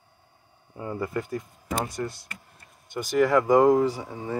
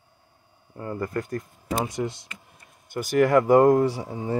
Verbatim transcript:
uh, the fifty ounces. So see, I have those, and